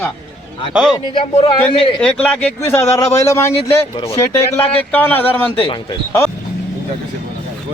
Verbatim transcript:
त्यांनी एक लाख एकवीस हजारला बैल मागितले, शेट एक लाख एक्कावन्न हजार म्हणते. हो